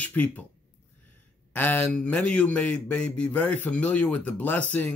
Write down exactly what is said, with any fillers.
people. And many of you may, may be very familiar with the blessing